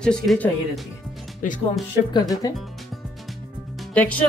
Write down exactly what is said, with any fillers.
Access के लिए चाहिए रहती है। तो इसको हम शिफ्ट कर देते हैं। टेक्सचर